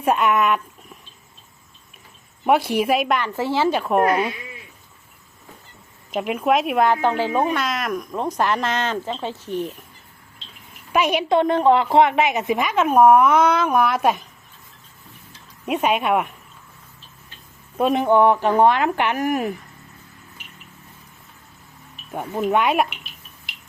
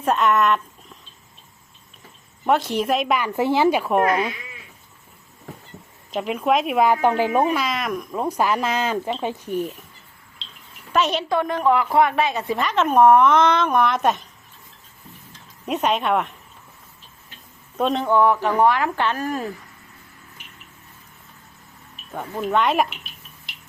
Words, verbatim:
สะอาดบ่ขี่ใส่บ้านใส่เฮียนเจ้าของจะเป็นควายที่ว่าต้องได้ลงน้ำลงสาน้ำจังค่อยขี่ถ้าเห็นตัวหนึ่งออกคอกได้กับสิบห้ากันงองอแต่นิสัยเขาอ่ะตัวหนึ่งออกกับงอน้ำกันก็บุญร้ายละ